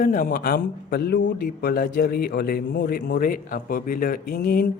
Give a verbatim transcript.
Nama am perlu dipelajari oleh murid-murid apabila ingin